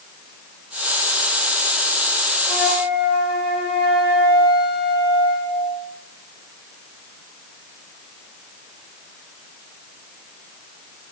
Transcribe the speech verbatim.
(no speech)